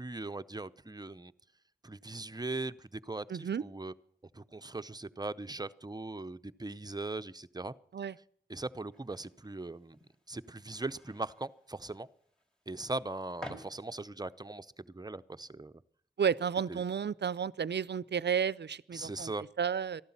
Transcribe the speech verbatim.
plus, on va dire, plus, hem, plus visuel, plus décoratif, Mmh mh. où, heu, on peut construire, je sais pas, des châteaux, heu, des paysages et cetera Ouais. et ça, pour le coup, bah, c'est plus, hem, c'est plus visuel, c'est plus marquant, forcément et ça, ben bah, forcément, ça joue directement dans cette catégorie-là, quoi. C'est, heu, Ouais, tu le inventes côté ton monde, tu inventes la maison de tes rêves. Je sais que mes C'est enfants ont fait ça. ça, heu